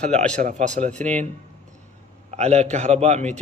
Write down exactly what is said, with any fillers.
أخذ عشرة فاصلة اثنين على كهرباء مئتين